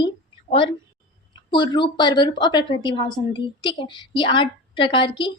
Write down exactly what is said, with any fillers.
और पूर्व रूप, पर्व रूप और प्रकृति भाव संधि। ठीक है, ये आठ प्रकार की